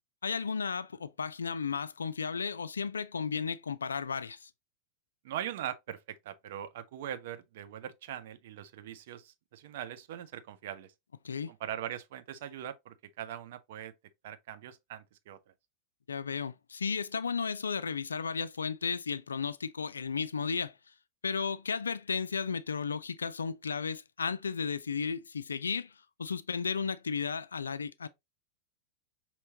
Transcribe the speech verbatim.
¿Hay alguna app o página más confiable o siempre conviene comparar varias? No hay una app perfecta, pero AccuWeather, The Weather Channel y los servicios nacionales suelen ser confiables. Ok, Comparar varias fuentes ayuda porque cada una puede detectar cambios antes que otras. ya veo. Sí, está bueno eso de revisar varias fuentes y el pronóstico el mismo día. Pero, ¿qué advertencias meteorológicas son claves antes de decidir si seguir o suspender una actividad al aire?